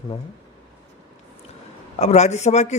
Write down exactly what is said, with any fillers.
अब राज्यसभा की